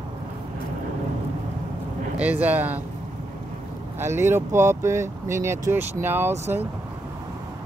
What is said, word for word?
is a, a little puppy, miniature schnauzer.